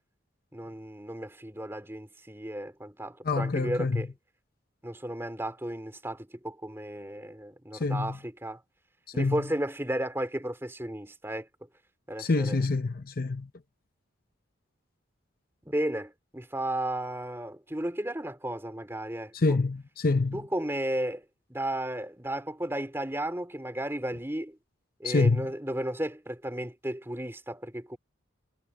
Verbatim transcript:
non, non mi affido ad agenzie e quant'altro, Ah, però è ok, anche ok. vero che non sono mai andato in stati tipo come Nord Sì, Africa, lì sì, forse mi affiderei a qualche professionista, ecco, per sì, sì, essere... sì, sì. Bene, mi fa... Ti volevo chiedere una cosa magari, ecco. Sì, sì, Tu come da, da- proprio da italiano che magari va lì e sì, non- dove non sei prettamente turista, perché